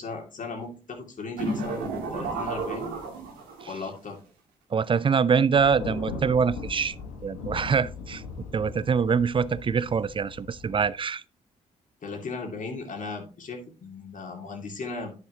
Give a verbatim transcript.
س- سنة ممكن تاخد في رينج مثلا تلاتين اربعين ولا أكتر؟ هو تلاتين اربعين ده ده مرتبي وانا فريش يعني هو هو تلاتين اربعين مش مرتب كبير خالص يعني عشان بس تبقى عارف. تلاتين اربعين أنا شايف إن مهندسين